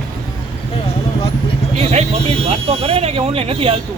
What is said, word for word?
એ સાહેબ પબ્લિક વાત તો કરે ને કે ઓનલાઈન નથી હાલતું.